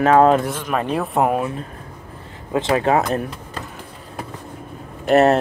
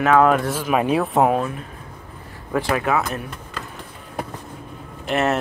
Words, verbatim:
Now this is my new phone, which I gotten, and